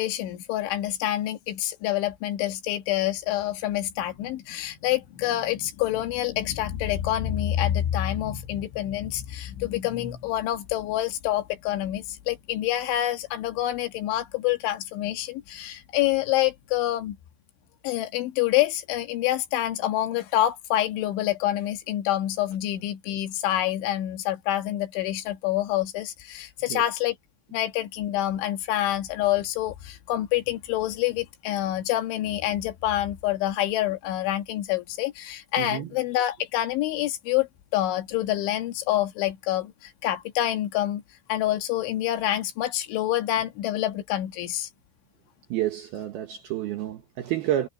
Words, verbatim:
for understanding its developmental status uh, from a stagnant, like uh, its colonial extracted economy at the time of independence, to becoming one of the world's top economies. Like India has undergone a remarkable transformation. Uh, like um, uh, in today's, uh, India stands among the top five global economies in terms of G D P size and surpassing the traditional powerhouses such as like United Kingdom and France, and also competing closely with uh, Germany and Japan for the higher uh, rankings, I would say. And Mm-hmm. when the economy is viewed uh, through the lens of like uh, capita income, and also India ranks much lower than developed countries. Yes, uh, that's true. You know, I think uh,